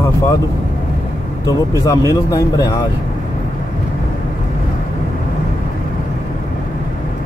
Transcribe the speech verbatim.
Rafado, então eu vou pisar menos na embreagem.